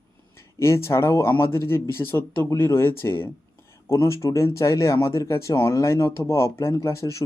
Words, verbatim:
এছাড়াও আমাদের যে বিশেষত্বগুলি রয়েছে, কোনো স্টুডেন্ট চাইলে আমাদের কাছে অনলাইন অথবা অফলাইন ক্লাসের